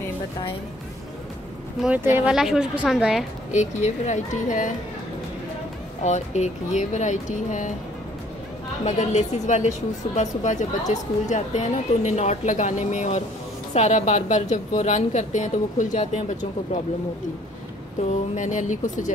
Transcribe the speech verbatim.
बताएं। मुझे तो ये वाला शूज़ पसंद आया। एक ये वैरायटी है और एक ये वैरायटी है, मगर लेसिस वाले शूज़ सुबह सुबह जब बच्चे स्कूल जाते हैं ना तो उन्हें नॉट लगाने में और सारा बार बार जब वो रन करते हैं तो वो खुल जाते हैं, बच्चों को प्रॉब्लम होती है। तो मैंने अली को सजेस्ट